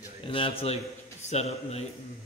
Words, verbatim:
And that's like setup night.